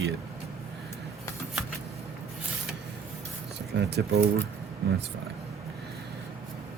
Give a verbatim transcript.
it. Is it gonna tip over? That's fine.